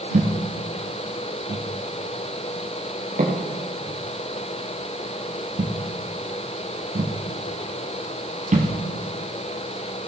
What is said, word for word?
(no speech)